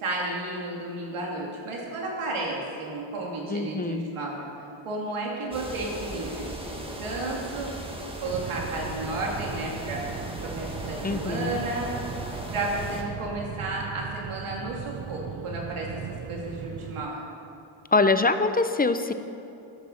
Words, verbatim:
sair no domingo à noite. Mas quando aparece um convite ali de Uhum. última hora, como é que vocês lidam? Tanto colocar a casa em ordem, né, para para o resto da Uhum. semana, para você não começar a semana no sufoco, quando aparecem essas coisas de última hora. Olha, já aconteceu sim.